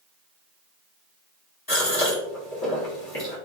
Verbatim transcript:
(no speech)